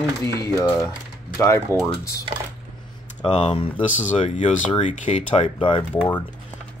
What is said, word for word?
The uh, die boards. Um, this is a Yozuri K-type die board.